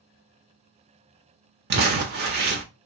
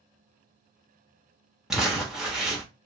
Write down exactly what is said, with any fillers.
(no speech)